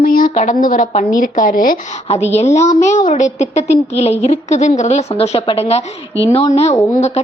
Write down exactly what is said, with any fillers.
கடந்து வர பண்ணியிருக்காரு. அது எல்லாமே அவருடைய திட்டத்தின் கீழே இருக்குதுங்கிறதுல சந்தோஷப்படுங்க. இன்னொன்று, உங்கள்